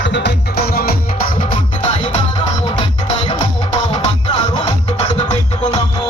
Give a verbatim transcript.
పెట్టుకుందాము.